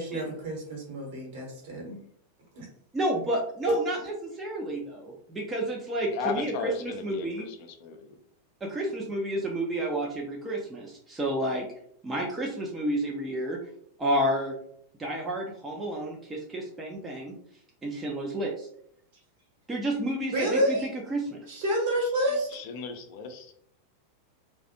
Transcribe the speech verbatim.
She have a Christmas movie, Destin. No, but no, not necessarily though, because it's like to me a Christmas movie. A Christmas movie. A Christmas movie is a movie I watch every Christmas. So like my Christmas movies every year are Die Hard, Home Alone, Kiss Kiss Bang Bang, and Schindler's List. They're just movies really? that make me think of Christmas. Schindler's List? Schindler's List?